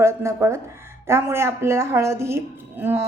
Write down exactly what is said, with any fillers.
कळत न कळत. त्यामुळे आपल्याला हळद ही